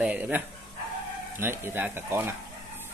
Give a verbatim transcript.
được nhé. Đấy, ra cả con này.